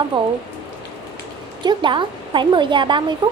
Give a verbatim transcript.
vụ. Trước đó, khoảng mười giờ ba mươi phút